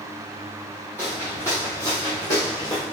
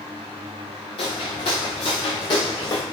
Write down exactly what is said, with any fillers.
(no speech)